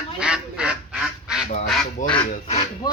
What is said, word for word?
তো বড় আছে